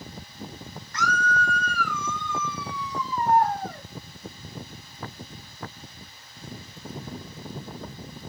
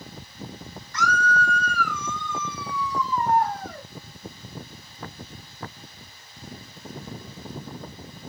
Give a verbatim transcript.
(no speech)